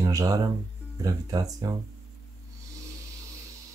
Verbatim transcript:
ciężarem, grawitacją.